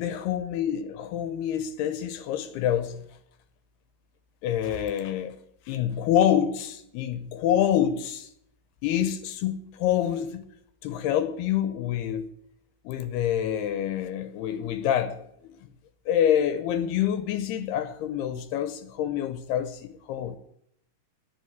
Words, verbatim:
the home- homeostasis hospitals, uh, in quotes, in quotes, is supposed to help you with with the with, with that. Uh, when you visit a homeostasis homeostasis home